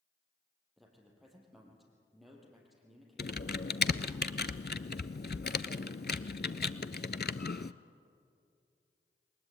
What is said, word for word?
But up to the present moment, no direct communication.